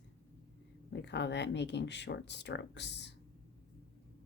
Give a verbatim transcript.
We call that making short strokes.